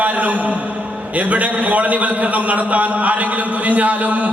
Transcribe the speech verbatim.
എവിടെ കോളനിവൽക്കരണം നടത്താൻ ആരെങ്കിലും തുനിഞ്ഞാലും